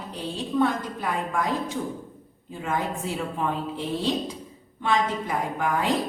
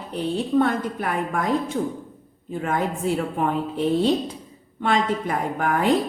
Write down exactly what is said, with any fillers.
eight multiplied by two. You write zero point eight multiplied by